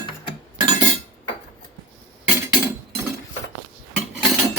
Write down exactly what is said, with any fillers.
(no speech)